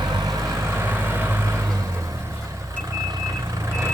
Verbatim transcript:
(no speech)